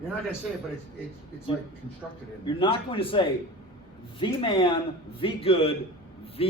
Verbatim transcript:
You're not going to say it, but it's, it's, it's like constructed in. You're not going to say, the man, the good, the